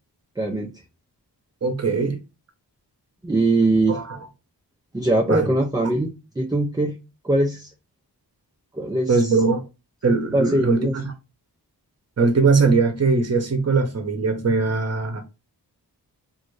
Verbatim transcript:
realmente. Ok. Y ya por ahí con Bueno, la familia. ¿Y tú qué? ¿Cuál es, cuál pues es yo, la el- la siguiente? última, la última salida que hice así con la familia fue a,